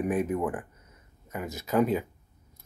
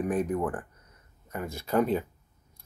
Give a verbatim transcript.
It made me want to kind of just come here.